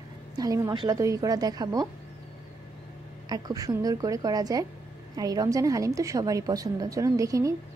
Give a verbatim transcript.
হালিমের মশলা তৈরি করা দেখাবো, আর খুব সুন্দর করে করা যায়। আর এই রমজানে হালিম তো সবারই পছন্দ, চলুন দেখে নিই।